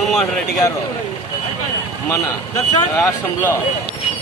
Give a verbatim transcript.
జగన్మోహన్ రెడ్డి గారు మన రాష్ట్రంలో